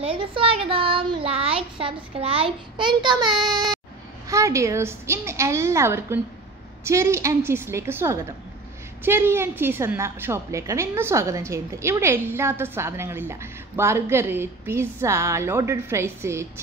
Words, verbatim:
സ്വാഗതം. Like, subscribe and comment. Hi dears, ഇന്ന് എല്ലാവർക്കും ചെറി ആൻഡ് ചീസിലേക്ക് സ്വാഗതം. ചെറി ആൻഡ് ചീസ് എന്ന ഷോപ്പിലേക്കാണ് ഇന്ന് സ്വാഗതം ചെയ്യുന്നത്. ഇവിടെ ഇല്ലാത്ത സാധനങ്ങളില്ല. Burger, pizza, loaded fries,